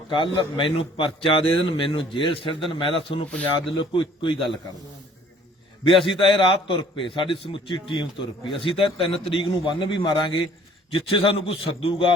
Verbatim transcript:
ਕੱਲ ਮੈਨੂੰ ਪਰਚਾ ਦੇ ਦੇਣ, ਮੈਨੂੰ ਜੇਲ੍ਹ ਸਿੱਟ ਦੇਣ, ਮੈਂ ਤਾਂ ਤੁਹਾਨੂੰ ਪੰਜਾਬ ਦੇ ਲੋਕੋ ਇੱਕੋ ਹੀ ਗੱਲ ਕਰਦਾ ਵੀ ਅਸੀਂ ਤਾਂ ਇਹ ਰਾਤ ਤੁਰ ਪਏ, ਸਾਡੀ ਸਮੁੱਚੀ ਟੀਮ ਤੁਰ ਪਈ। ਅਸੀਂ ਤਾਂ ਤਿੰਨ ਤਰੀਕ ਨੂੰ ਬੰਨ ਵੀ ਮਾਰਾਂਗੇ, ਜਿੱਥੇ ਸਾਨੂੰ ਕੋਈ ਸੱਦੂਗਾ